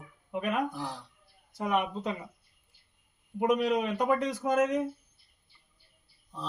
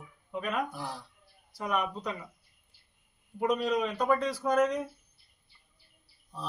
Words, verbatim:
ఓకేనా? చాలా అద్భుతంగా. ఇప్పుడు మీరు ఎంత పట్టి తీసుకున్నారు ఇది?